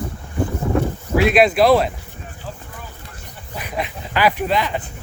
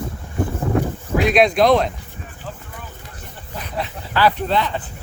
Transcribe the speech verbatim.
Where are you guys going? Up the road. After that.